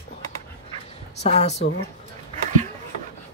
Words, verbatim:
sa aso.